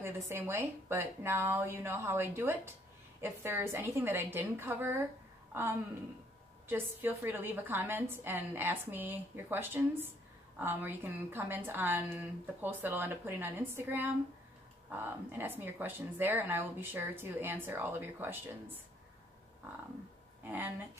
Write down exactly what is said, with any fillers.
the same way, but now you know how I do it. If there's anything that I didn't cover, um, just feel free to leave a comment and ask me your questions, um, or you can comment on the post that I'll end up putting on Instagram, um, and ask me your questions there, and I will be sure to answer all of your questions. Um, and